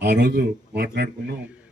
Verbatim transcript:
ఆ రోజు మాట్లాడుకున్నాం.